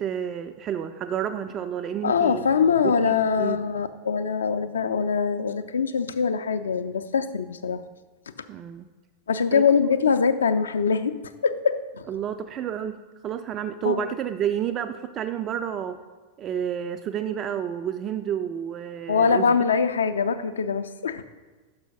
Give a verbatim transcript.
آآ حلوة، هاجرّبها إن شاء الله، لإن أنتِ آه فاهمة، ولا بتقولي إمم. ولا ولا فا ولا ولا cringe فيه ولا حاجة يعني، باستسهل بصراحة. إمم. عشان كده طيب باقول لِك بيطلع زي بتاع المحلات. الله! طب حلو أوي، خلاص هنعمل طب وبعد آه. كده بتزيّنيه بقى بتحطّي عليه من برّه آآ سوداني بقى وجوز هند و ولا وزبيب؟ باعمل أي حاجة، باكله كده بس.